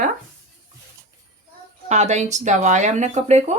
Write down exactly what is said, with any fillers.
आधा इंच दबाया हमने कपड़े को